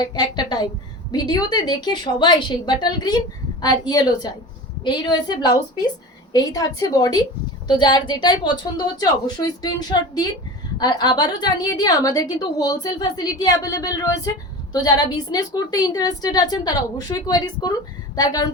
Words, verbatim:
একটা টাইম ভিডিওতে দেখে সবাই সেই বাটাল গ্রিন আর ইয়েলো চাই। এই রয়েছে ব্লাউজ পিস, এই থাকছে বডি। তো যার যেটাই পছন্দ হচ্ছে অবশ্যই স্ক্রিনশট দিন। আর আবারও জানিয়ে দিই আমাদের কিন্তু হোলসেল ফ্যাসিলিটি অ্যাভেলেবেল রয়েছে। তো যারা বিজনেস করতে ইন্টারেস্টেড আছেন তারা অবশ্যই কোয়ারিজ করুন, তার কারণ